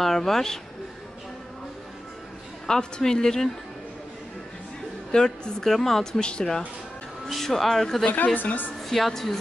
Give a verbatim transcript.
var. Aftümellerin dört yüz gramı altmış lira. Şu arkadaki fiyat yüz